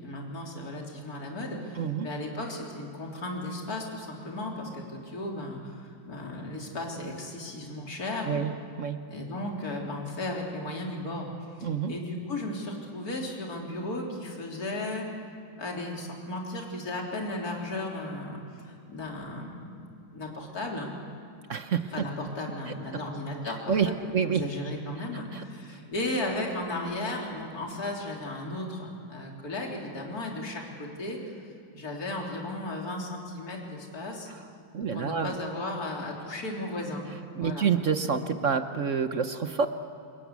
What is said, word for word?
Maintenant, c'est relativement à la mode, Mmh mais à mh. l'époque, c'était une contrainte d'espace, tout simplement parce qu'à Tokyo, ben ben, l'espace est excessivement cher Oui, oui. et donc heu, ben, on fait avec les moyens du bord Mmh et mh. du coup, je me suis retrouvée sur un bureau qui faisait, allez, sans te mentir, qui faisait à peine la largeur d'un d'un d'un portable, enfin d'un portable, d'un d'un ordinateur Oui, portable, faut oui, pas oui. exagérer quand même et avec en arrière, donc en face, j'avais un autre, heu, collègue évidemment et de chaque côté, j'avais environ, heu, vingt centimètres d'espace Ouh là pour ne pas là! avoir à à toucher mon voisin. Mais tu ne Voilà. te sentais pas un peu claustrophobe?